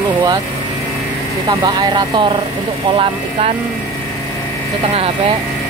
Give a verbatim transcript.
Buat ditambah aerator untuk kolam ikan setengah H P.